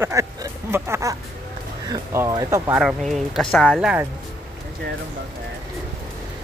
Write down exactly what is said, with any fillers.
Ba? Oh, ito parang may kasalan. May serum ba?